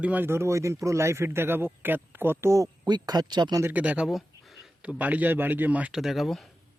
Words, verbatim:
পুঁটি মাছ ধরবো ওই দিন পুরো লাইভ হিট দেখাবো, কত কুইক খাচ্ছে আপনাদেরকে দেখাবো। তো বাড়ি যাই, বাড়ি গিয়ে মাছটা দেখাবো।